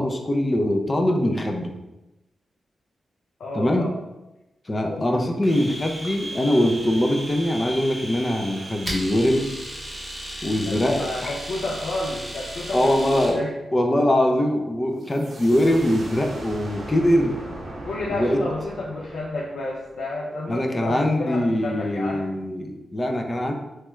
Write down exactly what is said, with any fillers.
كل طالب من خده. تمام؟ فقرصتني من خدي انا والطلاب التانية. انا عايز اقول لك ان انا خدي ورم وازرق. كتكوتة خالص، كتكوتة اه والله بالنسبة والله العظيم خدي ورم وازرق وكبر. كل ده عشان وبقيت قرصتك بخدك بس، ده انا تفضل كان تتعامل كده عندي، عشان خدك يعدي. لا انا كان عندي